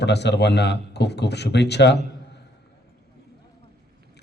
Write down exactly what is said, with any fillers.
आपणा सर्वांना खूप खूप शुभेच्छा.